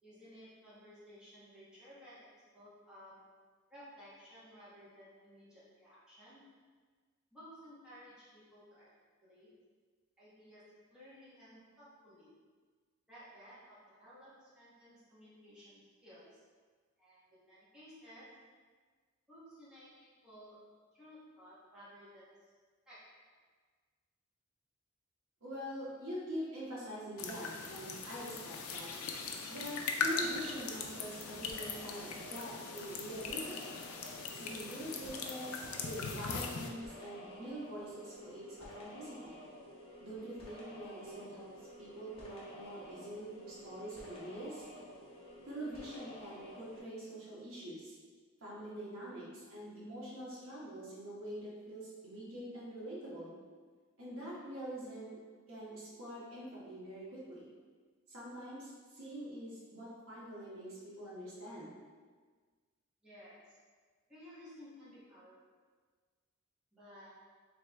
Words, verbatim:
Using it, conversation richer when it's built of reflection rather than immediate reaction. Books encourage people to articulate ideas clearly and thoughtfully. That depth of dialogue strengthens communication skills. And in many cases, books unite people through thought rather than s- text. Well, you keep emphasizing that, and I respect that. But communication offers a different kind of depth to real literature. New spaces, new environments, and new voices creates authenticity. Don't you think television helps people connect more easily to stories and ideas? Television can portray social issues, family dynamics, and emotional struggles in a way that feels immediate and relatable. And that realism can spark empathy very quickly. Sometimes seeing is what finally makes people understand. Yes, realism can be powerful, but